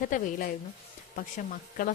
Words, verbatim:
ഉച്ചത്തെ വെയിലായിരുന്നു. പക്ഷെ മക്കളെ